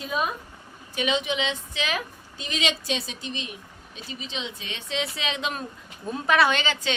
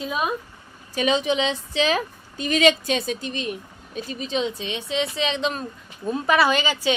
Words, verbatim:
ছিল ছেলেও চলে এসছে, টিভি দেখছে, এসে টিভি টিভি চলছে, এসে এসে একদম ঘুম পাড়া হয়ে গেছে।